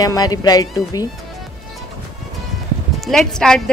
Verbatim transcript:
हमारी bride to be. Let's start the